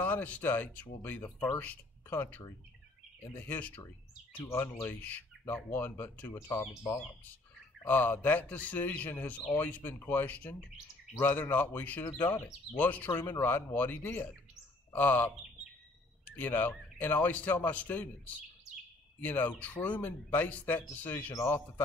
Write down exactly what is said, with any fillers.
The United States will be the first country in the history to unleash not one but two atomic bombs. Uh, that decision has always been questioned, whether or not we should have done it. Was Truman right in what he did? Uh, you know, and I always tell my students, you know, Truman based that decision off the fact